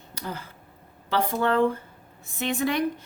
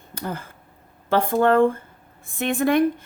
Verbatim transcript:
uh, buffalo seasoning.